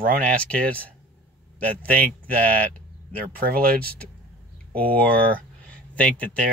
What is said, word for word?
grown-ass kids that think that they're privileged or think that they're